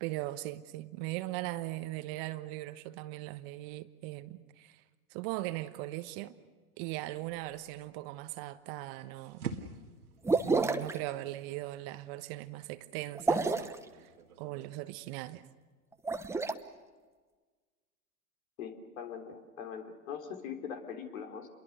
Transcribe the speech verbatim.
Pero sí, sí, me dieron ganas de, de leer algún libro, yo también los leí, eh, supongo que en el colegio y alguna versión un poco más adaptada, no, no, no creo haber leído las versiones más extensas o los originales. Sí, totalmente, totalmente. No sé si viste las películas vos.